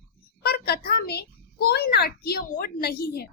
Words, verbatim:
पर कथा में कोई नाटकीय मोड़ नहीं है।